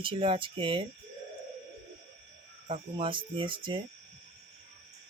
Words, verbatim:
ছিল আজকে কাকু মাছ নিয়ে এসছে